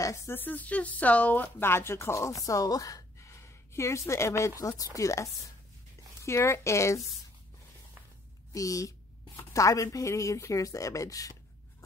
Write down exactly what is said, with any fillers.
this. This is just so magical. So here's the image. Let's do this. Here is the diamond painting and here's the image.